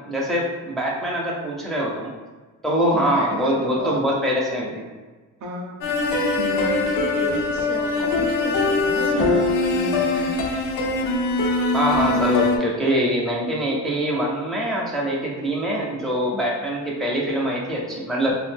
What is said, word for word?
जैसे बैटमैन अगर पूछ रहे हो तुम, तो हाँ वो वो तो बहुत पहले से है। हाँ हाँ जरूर, क्योंकि नाइनटीन एटी वन में या शायद एटी थ्री में जो बैटमैन की पहली फिल्म आई थी अच्छी, मतलब